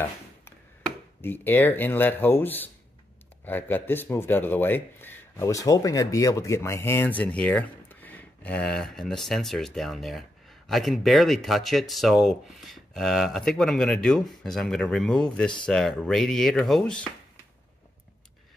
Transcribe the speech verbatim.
the air inlet hose. I've got this moved out of the way. I was hoping I'd be able to get my hands in here uh, and the sensor's down there. I can barely touch it, so uh, I think what I'm going to do is I'm going to remove this uh, radiator hose.